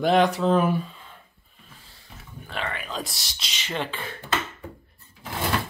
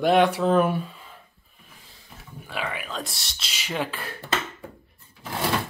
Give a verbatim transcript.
bathroom. All right, let's check